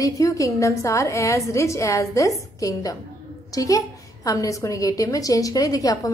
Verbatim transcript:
Very few kingdoms are as rich as this kingdom. ठीक है, हमने इसको नेगेटिव में चेंज करें। देखिए आपको